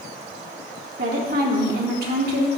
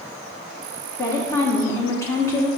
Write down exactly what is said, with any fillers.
credit money and return to the